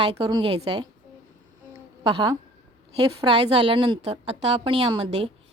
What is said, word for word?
Fry करून घ्यायचं आहे। पहा, हे फ्राय झाल्यानंतर आता आपण यामध्ये